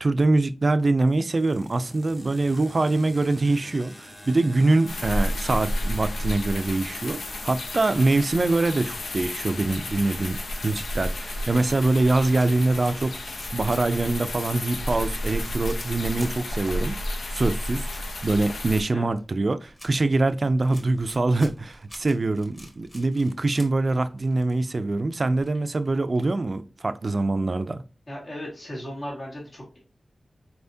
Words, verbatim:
türde müzikler dinlemeyi seviyorum. Aslında böyle ruh halime göre değişiyor. Bir de günün e, saat vaktine göre değişiyor. Hatta mevsime göre de çok değişiyor benim dinlediğim müzikler. Ya mesela böyle yaz geldiğinde daha çok bahar aylarında falan deep house, elektro dinlemeyi çok seviyorum. Sözsüz. Böyle neşemi arttırıyor. Kışa girerken daha duygusal seviyorum. Ne bileyim kışın böyle rock dinlemeyi seviyorum. Sende de mesela böyle oluyor mu farklı zamanlarda? Ya evet, sezonlar bence de çok